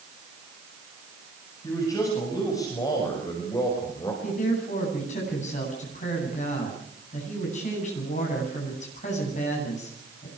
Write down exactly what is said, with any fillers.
He was just a little smaller than Welcome He Ruffles. therefore betook himself to prayer to God, that he would change the water from its present badness